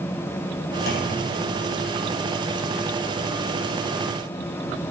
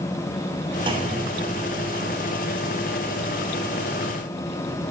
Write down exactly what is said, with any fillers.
(no speech)